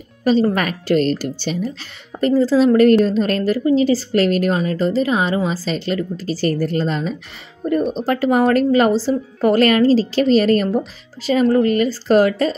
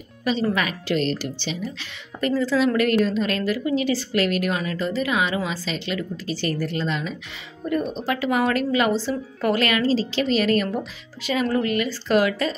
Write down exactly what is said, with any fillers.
Welcome back to YouTube channel. അപ്പോൾ ഇന്നത്തെ നമ്മുടെ വീഡിയോ എന്ന് പറയുന്നത് ഒരു കുഞ്ഞ് ഡിസ്പ്ലേ വീഡിയോ ആണ് കേട്ടോ. ഇതൊരു ആറ് മാസമായിട്ടുള്ള ഒരു കുട്ടിക്ക് ചെയ്തിട്ടുള്ളതാണ്. ഒരു പട്ടുപാവാടയും ബ്ലൗസും പോലെയാണ് ഇരിക്കുക വിയർ ചെയ്യുമ്പോൾ. പക്ഷേ നമ്മൾ ഉള്ളിൽ സ്കേർട്ട്